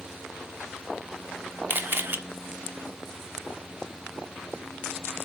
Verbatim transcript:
(no speech)